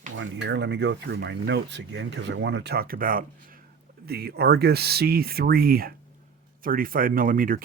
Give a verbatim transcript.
one here. Let me go through my notes again because I want to talk about the Argus C three thirty-five millimeter